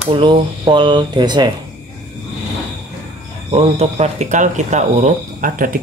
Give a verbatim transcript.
puluh volt D C. Untuk vertikal kita urut ada